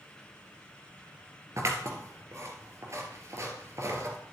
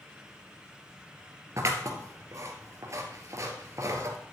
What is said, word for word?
(no speech)